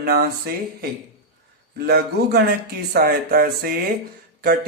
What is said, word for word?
ना से है। लघु गणक की सहायता से कठिन